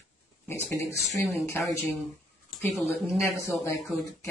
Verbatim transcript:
It's been extremely encouraging. People that never thought they could get